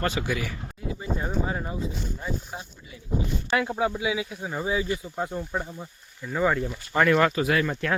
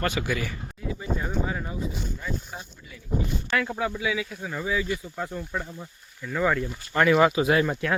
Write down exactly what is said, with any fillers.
પાછો કરીએ હવે મારે નાવું છે બદલાઈ નાખી કપડાં બદલાઈ નાખે છે ને હવે આવી ગયો છું પાછો હું પડામાં નવાડિયામાં પાણી વાળતો જાય માં ત્યાં